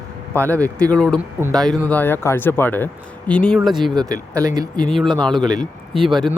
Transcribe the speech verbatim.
പല വ്യക്തികളോടും ഉണ്ടായിരുന്നതായ കാഴ്ചപ്പാട് ഇനിയുള്ള ജീവിതത്തിൽ അല്ലെങ്കിൽ ഇനിയുള്ള നാളുകളിൽ ഈ വരുന്ന